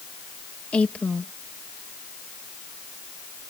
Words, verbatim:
April.